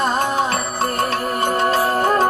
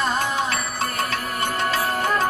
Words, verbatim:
(no speech)